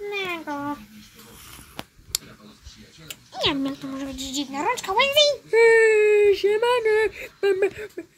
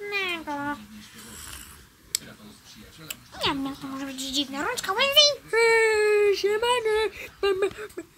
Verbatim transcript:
Nego. Nie wiem, jak to może być dziwne. Rączka Wednesday. Hej, siemane.